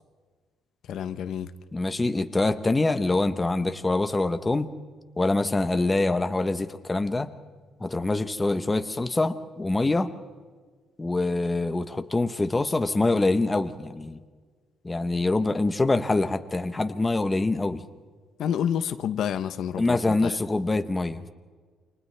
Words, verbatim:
كلام جميل. ماشي. الطريقة التانية اللي هو انت ما عندكش ولا بصل ولا توم ولا مثلا قلاية ولا ولا زيت والكلام ده، هتروح ماسك شو- شوية صلصة ومية و... وتحطهم في طاسة، بس مية قليلين قوي يعني. يعني ربع، مش ربع الحلة حتى، يعني حبة مية قليلين قوي. يعني نقول نص كوباية مثلا، ربع مثلا نص كوباية. كوباية مية.